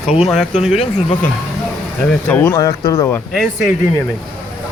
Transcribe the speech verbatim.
Tavuğun ayaklarını görüyor musunuz? Bakın. Evet. Tavuğun evet. ayakları da var. En sevdiğim yemek.